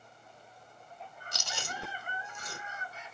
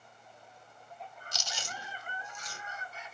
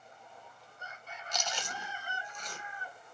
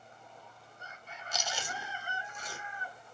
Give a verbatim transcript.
(no speech)